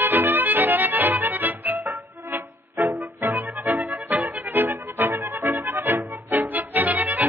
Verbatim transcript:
(no speech)